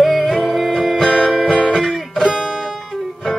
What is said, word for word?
(no speech)